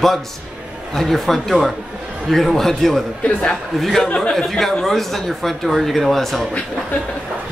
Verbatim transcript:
bugs on your front door, you're gonna want to deal with them. Get a zap. If you got if you got roses on your front door, you're gonna want to celebrate them.